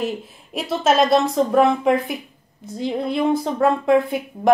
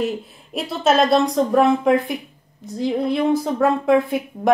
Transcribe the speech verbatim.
ito talagang sobrang perfect, yung sobrang perfect ba